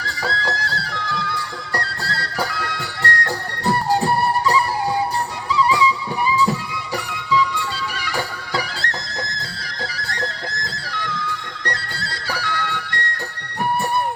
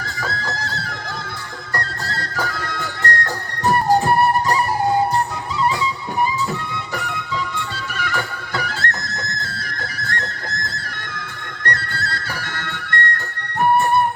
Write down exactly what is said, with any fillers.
(no speech)